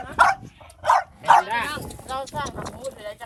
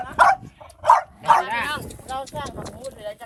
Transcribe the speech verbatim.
เราสร้างสมมุติเลยจะ